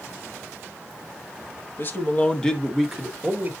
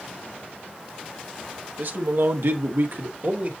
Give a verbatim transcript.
Mister Malone did what we could only